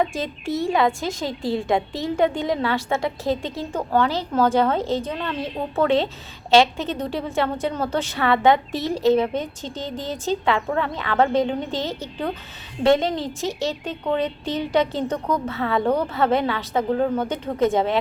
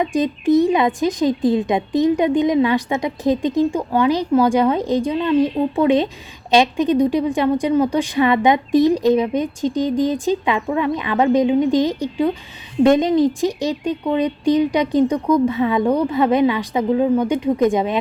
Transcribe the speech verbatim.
যে তিল আছে সেই তিলটা তিলটা দিলে নাস্তাটা খেতে কিন্তু অনেক মজা হয়। এই জন্য আমি উপরে এক থেকে দু টেবিল চামচের মতো সাদা তিল এইভাবে ছিটিয়ে দিয়েছি। তারপর আমি আবার বেলুনি দিয়ে একটু বেলে নিচ্ছি, এতে করে তিলটা কিন্তু খুব ভালোভাবে নাস্তাগুলোর মধ্যে ঢুকে যাবে।